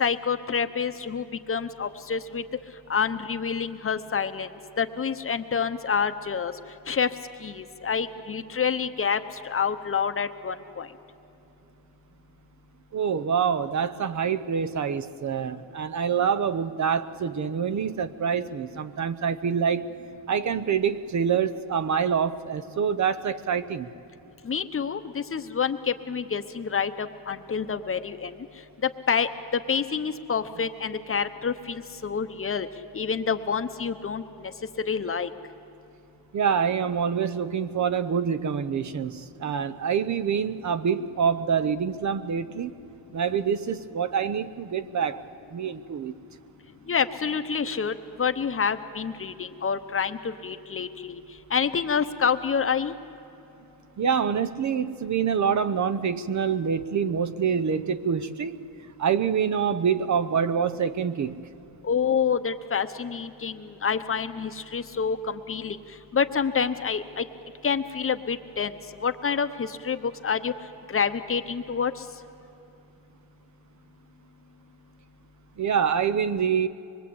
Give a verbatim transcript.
psychotherapist who becomes obsessed with unrevealing her silence. The twists and turns are just chef's keys. I literally gasped out loud at one point. Oh wow, that's a high praise, uh, and I love a book that genuinely surprised me. Sometimes I feel like I can predict thrillers a mile off, uh, so that's exciting. Me too. This is one kept me guessing right up until the very end. The pa- the pacing is perfect and the character feels so real, even the ones you don't necessarily like. Yeah, I am always looking for a good recommendations, and I've been a bit of the reading slump lately. Maybe this is what I need to get back me into it. You absolutely should. What you have been reading or trying to read lately? Anything else caught your eye? Yeah, honestly, it's been a lot of non-fictional lately, mostly related to history. I've been on a bit of World War Second kick. Oh, that fascinating. I find history so compelling, but sometimes I, I it can feel a bit dense. What kind of history books are you gravitating towards? Yeah, I've been reading